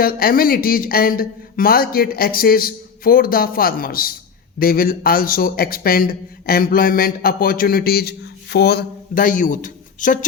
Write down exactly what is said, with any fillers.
amenities and market access for the farmers. They will also expand employment opportunities for the youth. So